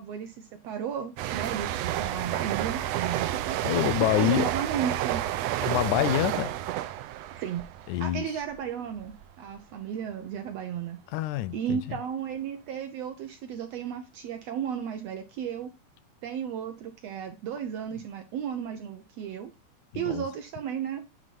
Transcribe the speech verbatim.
avô, ele se separou, né? Ô, Bahia. Uma baiana? Sim. Ah, ele já era baiano. A família já era baiana. Ah, entendi. Então, ele teve outros filhos. Eu tenho uma tia que é um ano mais velha que eu. Tenho outro que é dois anos, mais, um ano mais novo que eu. E Nossa. Os outros também, né?